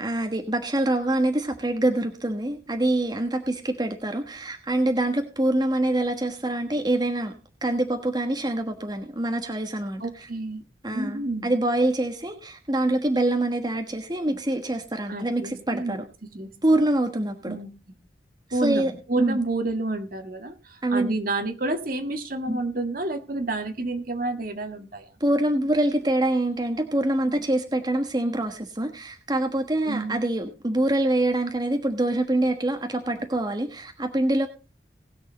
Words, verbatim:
ఆ! అది భక్షాల రవ్వ అనేది సెపరేట్‌గా దొరుకుతుంది. అది అంతా పిసికి పెడతారు. అండ్ దాంట్లోకి పూర్ణం అనేది ఎలా చేస్తారు అంటే ఏదైనా కందిపప్పు గానీ, శనగపప్పు గానీ మన చాయిస్ అనమాట. ఓకే. ఆ! హుహు. అది బాయిల్ చేసి దాంట్లోకి బెల్లం అనేది యాడ్ చేసి మిక్సీ చేస్తారన్ యాడ్ అదే మిక్సీకి చేసి పడతారు. మిక్సీ చేస్తారు. పూర్ణం అవుతుందప్పుడు. ఓకే. సో, పూర్ణం. ఇది హ్మ్. పూర్ణం బూరెలు అంటారు గదా! ఐ మీన్ అది దానికి కూడా సేమ్ మిశ్రమం ఉంటుందా? లేకపోతే దానికి దీనికి ఏమైనా తేడాలుంటాయా? పూర్ణం బూరెలకి తేడా ఏంటి అంటే పూర్ణం అంతా చేసి పెట్టడం సేమ్ ప్రాసెస్. కాకపోతే హ్మ్. అది బూరెలు వేయడానికనేది ఇప్పుడు దోస పిండి ఎట్లో అట్లా పట్టుకోవాలి. ఆ పిండిలో